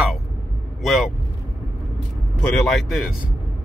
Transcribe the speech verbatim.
Oh, well, put it like this.